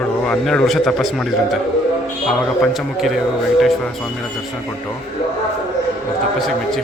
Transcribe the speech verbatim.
ಹನ್ನೆರಡು ವರ್ಷ ತಪಸ್ಸು ಮಾಡಿದ್ರಂತೆ. ಆವಾಗ ಪಂಚಮುಖಿ ದೇವರು ವೆಂಕಟೇಶ್ವರ ಸ್ವಾಮಿಯ ದರ್ಶನ ಕೊಟ್ಟು ಅವ್ರ ತಪಸ್ಸಿಗೆ ಮೆಚ್ಚಿ